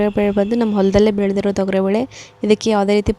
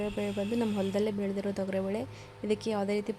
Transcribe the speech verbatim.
ಬಂದು ನಮ್ಮ ಹೊಲದಲ್ಲೇ ಬೆಳೆದಿರೋ ತೊಗರಿಬೇಳೆ. ಇದಕ್ಕೆ ಯಾವುದೇ ರೀತಿ